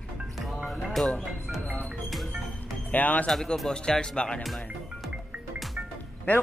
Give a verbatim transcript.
Ito. Kaya nga sabi ko, Boss Charles, baka naman.